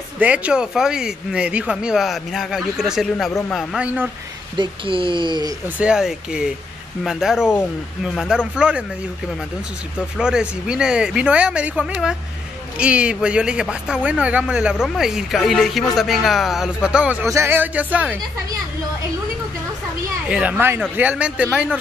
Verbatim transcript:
De hecho, Fabi me dijo a mí, va, mira, yo quiero hacerle una broma a Minor de que, o sea, de que me mandaron, me mandaron flores, me dijo que me mandó un suscriptor flores y vine, vino ella, me dijo a mí, va. Y pues yo le dije, basta, bueno, hagámosle la broma y, y le dijimos también a, a los patojos, o sea, ellos ya saben. Ya sabían, lo, el único que no sabía era, era Minor. Minor. Realmente Minor